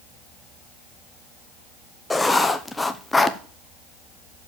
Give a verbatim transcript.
(no speech)